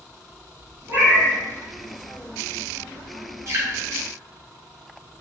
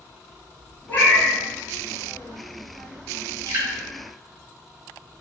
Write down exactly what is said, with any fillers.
(no speech)